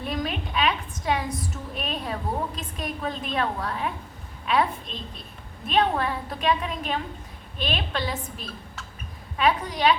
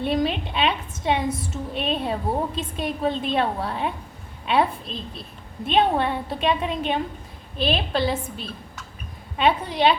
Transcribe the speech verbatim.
Limit x tense to a है वो किसके इक्वल दिया हुआ है, एफ ए के दिया हुआ है। तो क्या करेंगे हम, a प्लस बी, एक्स